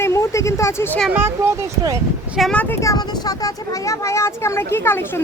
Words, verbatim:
এই মুহূর্তে কিন্তু আছি শ্যামা ক্লথ স্টোরে। শ্যামা থেকে আমাদের সাথে আছে ভাইয়া। ভাইয়া আজকে আমরা কি কালেকশন